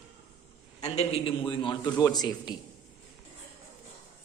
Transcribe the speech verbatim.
And then we'll be moving on to road safety.